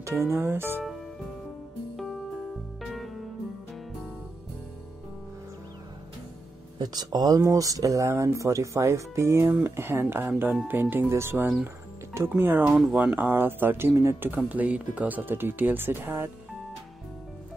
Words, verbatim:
generous, it's almost eleven forty-five p m and I am done painting this one. It took me around one hour thirty minutes to complete because of the details it had.